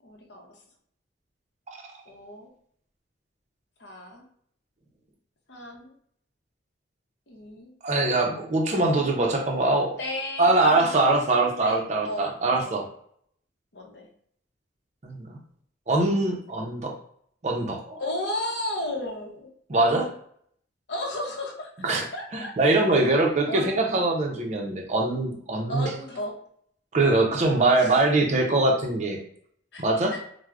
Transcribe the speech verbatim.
머리가 얼었어. 오, 사, 삼, 이. 아니, 야, 오 초만 더 줘봐. 잠깐만. 아우. 땡. 아, 나 알았어, 알았어, 알았어, 알았다, 알았다, 알았어. 뭔데? 맞나? 언, 언덕, 언덕. 오! 맞아? 나 이런 거 여러 몇 개 생각하는 중이었는데, 언, 언. 언덕. 그래, 좀 말, 말이 될 것 같은 게, 맞아?